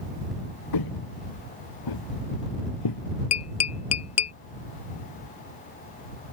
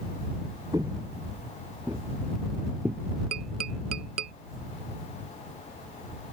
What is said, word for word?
(no speech)